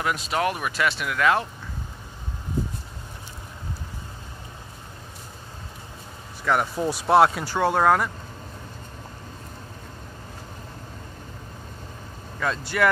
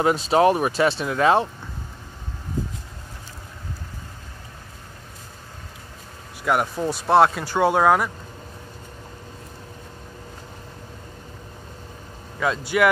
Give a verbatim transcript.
Installed, we're testing it out. It's got a full S P A controller on it. Got jet